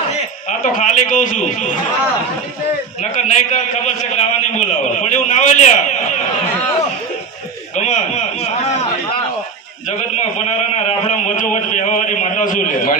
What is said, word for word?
આ તો ખાલી કહું છું નકર નહીં કર ખબર છે ગાવા નહીં બોલાવો પણ એવું ના હોય લ્યા ગમા જગતમાં બનારાના રાફડામાં વચ્ચો વચ્ચ બેહવાવાળી માતા શું લે